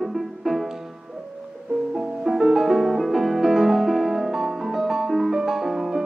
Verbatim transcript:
(no speech)